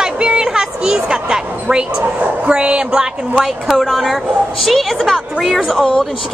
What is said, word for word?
Siberian Husky's got that great gray and black and white coat on her. She is about three years old and she